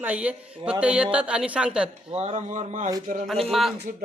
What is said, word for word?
नाहीये, फक्त येतात आणि सांगतात वारंवार महावितरण आणि